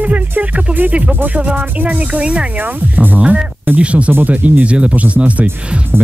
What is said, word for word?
Więc ciężko powiedzieć, bo głosowałam i na niego, i na nią, mhm. ale... W najbliższą sobotę i niedzielę po szesnastej